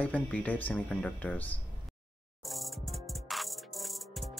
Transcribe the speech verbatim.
N-type and P-type semiconductors.